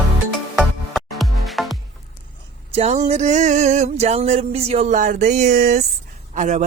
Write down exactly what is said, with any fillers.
Canlarım, canlarım biz yollardayız. Araba